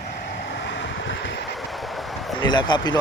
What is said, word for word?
อันนี้แหละครับพี่น้อง